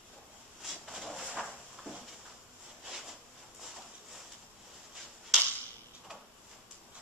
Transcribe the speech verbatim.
(no speech)